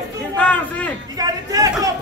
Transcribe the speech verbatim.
He's bouncing. You got to tackle him.